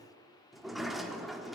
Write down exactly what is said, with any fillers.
(no speech)